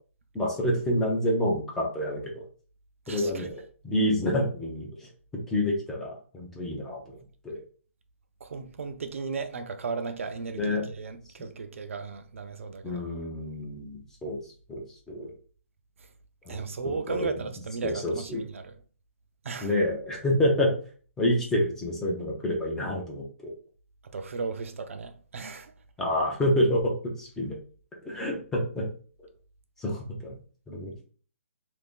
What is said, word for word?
まあ、それで何千万もかかったらやだけど、それがね、リーズナブルに普及できたら、本当いいなと思って。根本的にね、なんか変わらなきゃエネルギー系、ね、供給系が、うん、ダメそうだけど。うん、そうそうそう。でもそう考えたらちょっと未来が楽しみになる。ねえ。生きてるうちにそういうのが来ればいいなと思って。あと、不老不死とかね。ああ、不老不死ね。そうだ。